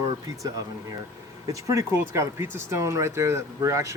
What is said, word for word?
pizza oven here. It's pretty cool. It's got a pizza stone right there that we're actually